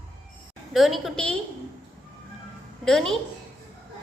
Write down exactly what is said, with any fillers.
டோனி குட்டி, டோனி